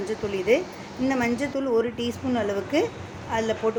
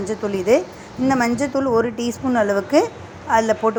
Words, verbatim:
மஞ்சத்தூள் இது. இந்த மஞ்சத்தூள் ஒரு டீஸ்பூன் அளவுக்கு அதில் போட்டு